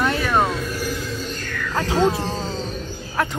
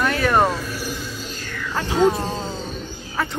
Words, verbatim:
I told you. I told